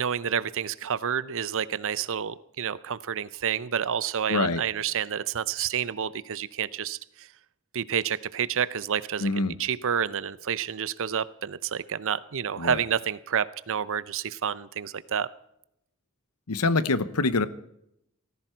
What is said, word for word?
knowing that everything's covered is like a nice little, you know, comforting thing. But also, I un- Right. I understand that it's not sustainable because you can't just be paycheck to paycheck because life doesn't get any Mhm. cheaper, and then inflation just goes up, and it's like I'm not, you know, having Right. nothing prepped, no emergency fund, things like that. You sound like you have a pretty good